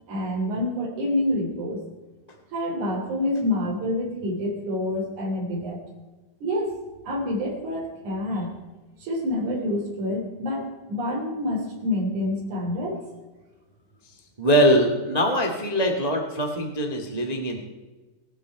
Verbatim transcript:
and one for evening repose. Her bathroom is marble with heated floors and a bidet. Yes, a bidet for a cat. She's never used to it, but one must maintain standards. Well, now I feel like Lord Fluffington is living in